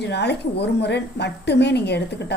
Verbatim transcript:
நாளைக்கு ஒரு முறை மட்டுமே நீங்கள் எடுத்துக்கிட்டா